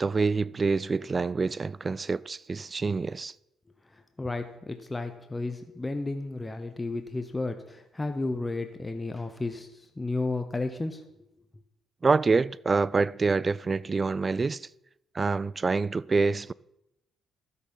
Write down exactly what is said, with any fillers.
The way he plays with language and concepts is genius. Right, it's like he's bending reality with his words. Have you read any of his new collections? Not yet, uh, but they are definitely on my list. I'm trying to pace